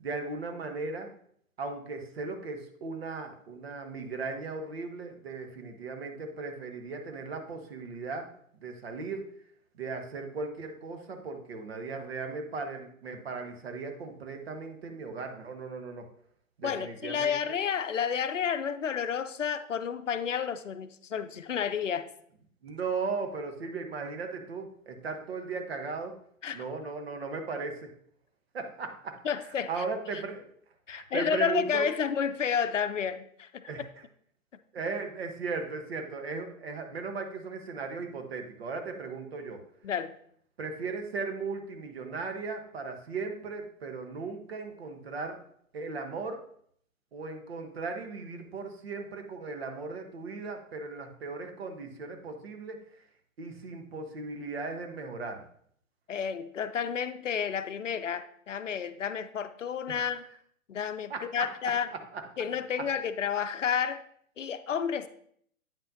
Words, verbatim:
de alguna manera, aunque sé lo que es una, una migraña horrible, definitivamente preferiría tener la posibilidad de salir, de hacer cualquier cosa, porque una diarrea me, para, me paralizaría completamente en mi hogar. No, no, no, no, no. Bueno, si la diarrea, la diarrea no es dolorosa, con un pañal lo solucionarías. No, pero Silvia, imagínate tú, estar todo el día cagado. No, no, no, no me parece. No sé. Ahora te, pre te El dolor pregunto, de cabeza es muy feo también. Es, es cierto, es cierto. Es, es, menos mal que son escenarios hipotéticos. Ahora te pregunto yo. Dale. ¿Prefieres ser multimillonaria para siempre, pero nunca encontrar el amor? ¿O encontrar y vivir por siempre con el amor de tu vida, pero en las peores condiciones posibles y sin posibilidades de mejorar? Eh, totalmente la primera. Dame, dame fortuna, dame plata, que no tenga que trabajar. Y hombres